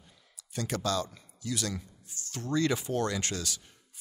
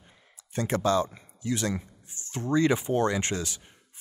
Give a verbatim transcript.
think about using three to four inches